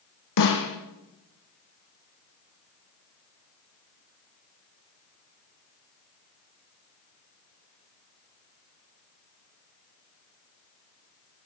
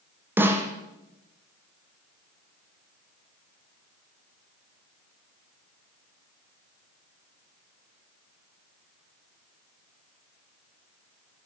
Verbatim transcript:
(no speech)